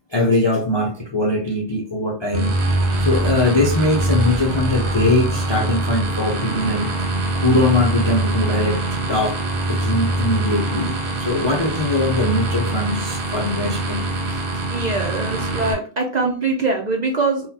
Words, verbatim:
average out market volatility over time. So uh, this makes a mutual fund a great starting point for beginners who don't want to jump to direct stock picking immediately. So what do you think about the mutual funds for investment? Yes, like I completely agree because